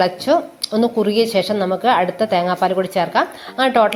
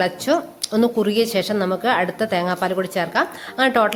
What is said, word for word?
അടച്ചു ഒന്ന് കുറുകിയ ശേഷം നമുക്ക് അടുത്ത തേങ്ങാപ്പാൽ കൂടി ചേർക്കാം. അങ്ങനെ ടോട്ടൽ